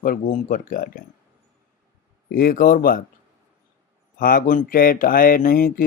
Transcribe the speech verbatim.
पर घूम करके आ जाएंगे। एक और बात, फागुन चैत आए नहीं कि